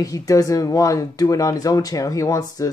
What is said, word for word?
He doesn't want to do it on his own channel. He wants to